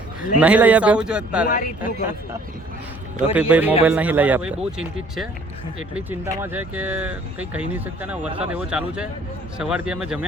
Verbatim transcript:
નહીં લઈ આપ્યો રફીકભાઈ મોબાઈલ નહીં લઈ આપ્યો. બહુ ચિંતિત છે, એટલી ચિંતામાં છે કે કંઈ કહી નહીં શકતા ને. વરસાદ એવો ચાલુ છે, સવારથી અમે જમ્યા